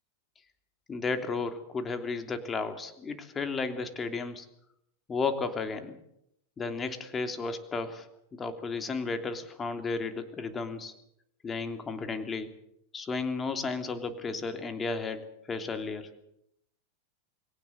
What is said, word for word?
That roar could have reached the clouds. It felt like the stadiums woke up again. The next phase was tough. The opposition batters found their rhyth- rhythms, playing confidently, showing no signs of the pressure India had faced earlier.